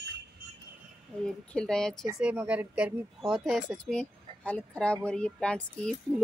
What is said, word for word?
ये भी खिल रहे हैं अच्छे से, मगर गर्मी बहुत है सच में, हालत ख़राब हो रही है प्लांट्स की।